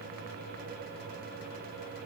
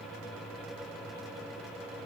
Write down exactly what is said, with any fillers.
(no speech)